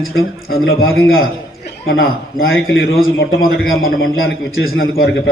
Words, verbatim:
అందులో భాగంగా మన నాయకులు ఈ రోజు మొట్టమొదటిగా మన మండలానికి విచ్చేసినందుకు వారికి